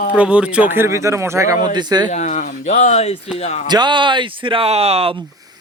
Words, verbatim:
প্রভুর চোখের ভিতরে মশাই কামড় দিছে। জয় শ্রীরাম, জয় শ্রীরাম।